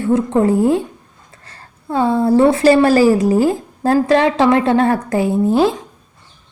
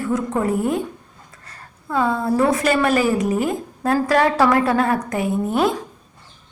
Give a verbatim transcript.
ಹುರ್ಕೊಳ್ಳಿ, low ಫ್ಲೇಮಲ್ಲೇ ಇರಲಿ. ನಂತರ ಟೊಮೆಟೊನ ಹಾಕ್ತಾಯಿದ್ದೀನಿ.